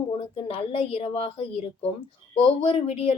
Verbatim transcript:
உனக்கு நல்ல இரவாக இருக்கும். ஒவ்வொரு விடியலும்